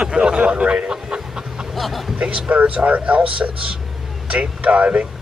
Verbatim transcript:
No one rating. These birds are Elsets, deep diving